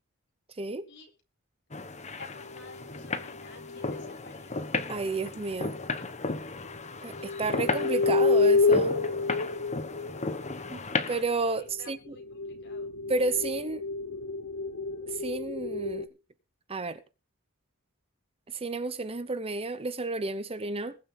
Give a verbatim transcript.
Sí. y la mamá de José María tiene ese nombre. Ay, Dios mío. Está re complicado eso. Pero Está sí, muy complicado. pero sin, sin, a ver, sin emociones de por medio, le salvaría a mi sobrino.